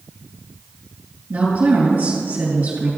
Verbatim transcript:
"Now, Clarence," said Miss Green,